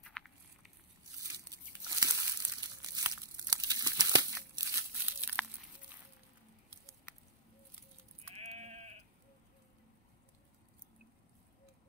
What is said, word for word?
(no speech)